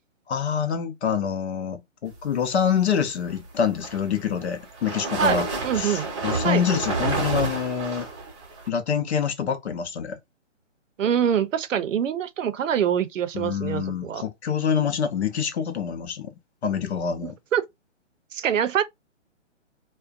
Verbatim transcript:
ああ、なんかあの、僕ロサンゼルス行ったんですけど、陸路で、メキシコから。はい。うんうん。ロサはい。ンゼルス、ほんとにあの、ラテン系の人ばっかいましたね。うーん、確かに移民の人もかなり多い気がしうますね、あそーん、こは。国境沿いの街なんかメキシコかと思いましたもん、アメリカ側の。確かに、あ、さ